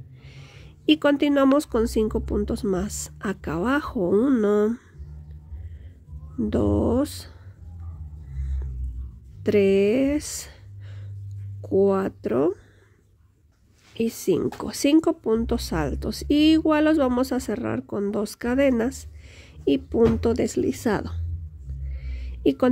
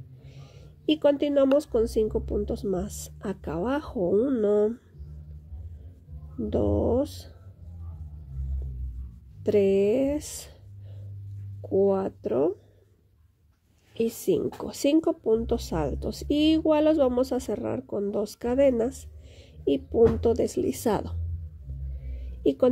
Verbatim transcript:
Y continuamos con cinco puntos más acá abajo. uno, dos, tres, cuatro y cinco. cinco puntos altos. Y igual los vamos a cerrar con dos cadenas y punto deslizado. Y con